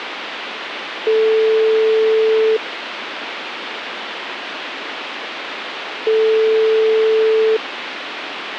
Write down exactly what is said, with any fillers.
(no speech)